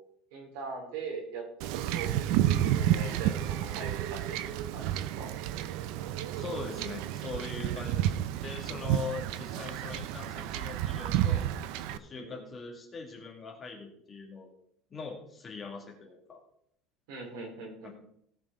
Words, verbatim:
インターンでやってることをそうですね、そういう感じで、その実際にそのインターン先の企業と就活して自分が入るっていうののすり合わせというか、うんうんうん、